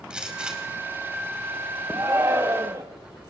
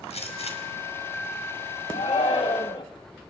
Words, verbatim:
(no speech)